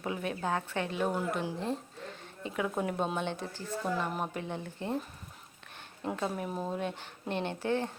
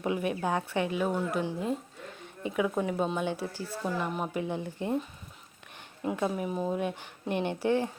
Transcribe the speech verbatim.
Back సైడ్లో ఉంటుంది. ఇక్కడ కొన్ని బొమ్మలు అయితే తీసుకున్నాము మా పిల్లలకి. ఇంకా మేము నేనైతే